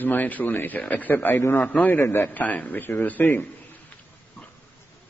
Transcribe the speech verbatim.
my true nature, except I do not know it at that time, which we will see.